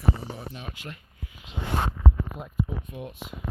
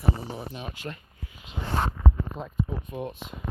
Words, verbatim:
camera mode now actually. Collect up votes.